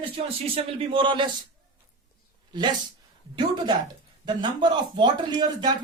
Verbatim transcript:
on seashell will be more or less less. Due to that, the number of water layers that